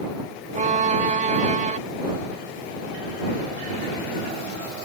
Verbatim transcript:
(no speech)